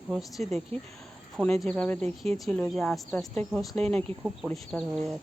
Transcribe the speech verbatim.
ঘষছি দেখি ফোনে যেভাবে দেখিয়েছিল যে আস্তে আস্তে ঘষলেই নাকি খুব পরিষ্কার হয়ে যাচ্ছে।